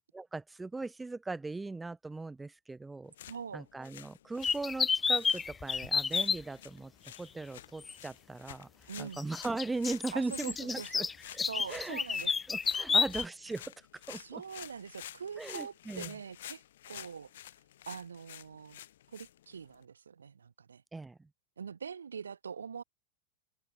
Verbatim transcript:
なんかすごい静かでいいなと思うんですけど、なんそう。かあの、空港の近くとかで、あ、便利だと思ってホテルを取っちゃったら、なんかうん。周りに何にもなくそう、そうなんです。あ、どうしようとかそ思っうなんですよ。空港っええ。てね、結構あの、トリッキーなんですよね、なんかね。ええ。あの、便利だと思